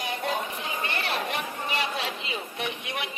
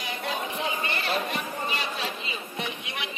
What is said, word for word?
Он верит, он не оплатил. То есть его